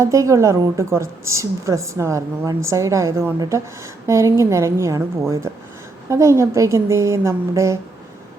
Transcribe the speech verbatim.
അകത്തേക്കുള്ള root കുറച്ച് പ്രശ്നമായിരുന്നു. One side ആയതുകൊണ്ടിട്ട് നിരങ്ങി നിരങ്ങിയാണ് പോയത്. അത് കഴിഞ്ഞപ്പോഴേക്കും എന്തേ നമ്മുടെ